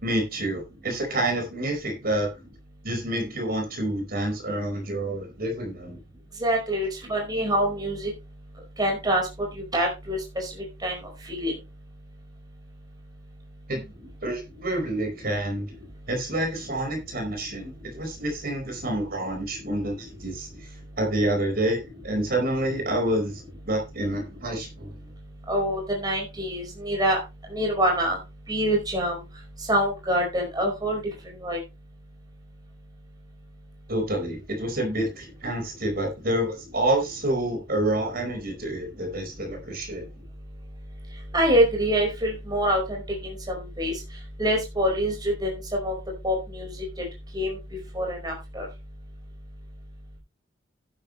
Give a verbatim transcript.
Me too. It's a kind of music that just make you want to dance around your living room. Exactly. It's funny how music can transport you back to a specific time of feeling. It really can. It's like a sonic time machine. It was listening to some grunge from the nineties uh, the other day, and suddenly I was back in high school. Oh, the nineties, Nira, Nirvana, Pearl Jam, Soundgarden, a whole different vibe. Totally. It was a bit angsty, but there was also a raw energy to it that I still appreciate. I agree, I felt more authentic in some ways, less polished than some of the pop music that came before and after.